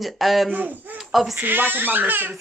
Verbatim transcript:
um, obviously Wagamama's